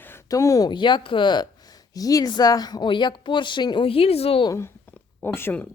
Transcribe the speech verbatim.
Тому як гільза, о, як поршень у гільзу, в общем,